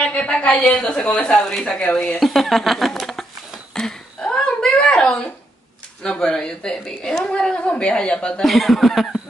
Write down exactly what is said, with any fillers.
Que está cayéndose con esa brisa que había. Ah, un biberón. No, pero yo te digo, esas mujeres no son viejas ya para estar.